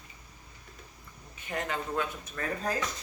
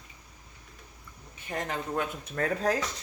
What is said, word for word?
Okay, now we'll work some tomato paste.